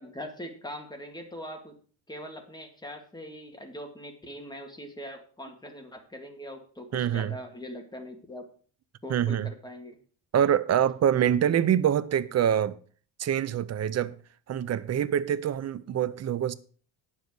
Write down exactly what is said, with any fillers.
घर से काम करेंगे तो आप केवल अपने एचआर से ही, जो अपनी टीम है उसी से आप कॉन्फ्रेंस में बात करेंगे, और तो कुछ हम्म हम्म ज्यादा मुझे लगता नहीं कि आप हम्म फ्रूटफुल कर हम्म। पाएंगे। और आप मेंटली भी बहुत एक चेंज होता है जब हम घर पे ही बैठे, तो हम बहुत लोगों